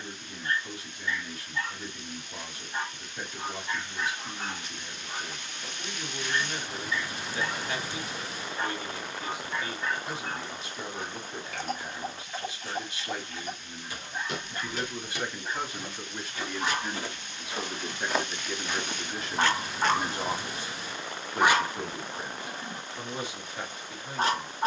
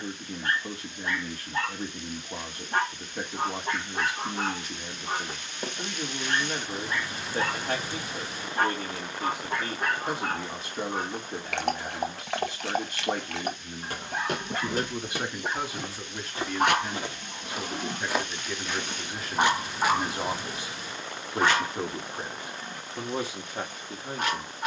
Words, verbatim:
Kurt began a close examination of everything in the closet. The detective watched him as keenly as he had before. And you will remember that package waiting in a piece of meat. Presently, Ostrello looked at Adam Adams and started slightly and then well. She lived with a second cousin, but wished to be independent, so the detective had given her the position in his office, a place she filled with credit. One was, in fact, behind him.